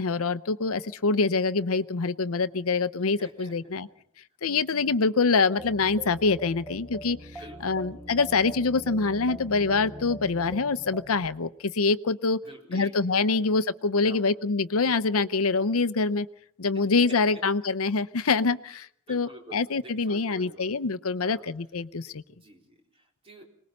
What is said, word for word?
है और औरतों को ऐसे छोड़ दिया जाएगा कि भई तुम्हारी कोई मदद नहीं करेगा, तुम्हें ही सब कुछ देखना है। तो ये तो देखिए बिल्कुल अ, मतलब नाइंसाफ़ी है कहीं न कहीं क्योंकि अ, बिल्कुल, अगर सारी चीज़ों को सँभालना है तो परिवार तो परिवार है और सबका है वो। किसी एक को तो बिल्कुल, घर तो है नहीं कि वो सबको बोले क्या कि भई बात तुम निकलो यहाँ से मैं अकेले रहूँगी इस घर में, जब मुझे ही सारे है। काम करने हैं, है ना? तो बिल्कुल, बिल्कुल, ऐसी देखिए स्थिति नहीं आनी फ़र्क चाहिए, बिल्कुल मदद हाँ, करनी चाहिए एक-दूसरे की। जी, जी। जी